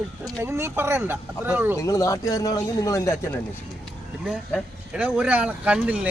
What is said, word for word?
നീ പറയണ്ട. നിങ്ങൾ നാട്ടുകാരനാണെങ്കിൽ നിങ്ങൾ എന്റെ അച്ഛനെ അന്വേഷിക്കും. പിന്നെ എടാ ഒരാളെ കണ്ടില്ലേ